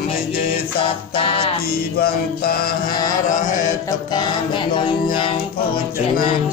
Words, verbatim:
Mê sát ta chi vân ta ha ra he tập ta mê nôi nhang thôi chân nam